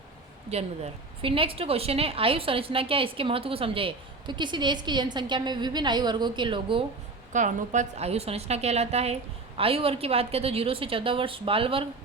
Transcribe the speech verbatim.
जन्म दर। फिर next question है आयु संरचना क्या है, इसके महत्व को समझाइए। तो किसी देश की जनसंख्या में विभिन्न आयु वर्गों के लोगों का अनुपात आयु संरचना कहलाता है। आयु वर्ग की बात करें तो जीरो से चौदह वर्ष बाल वर्ग,